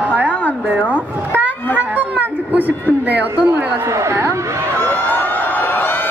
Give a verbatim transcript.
다양한데요? 딱 한 곡만 듣고 싶은데 어떤 노래가 좋을까요?